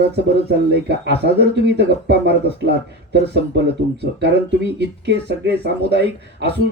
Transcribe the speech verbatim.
बरं चाललंय का असा जर तुम्ही इथं गप्पा मारत असलात तर संपलं तुमचं. कारण तुम्ही इतके सगळे सामुदायिक असून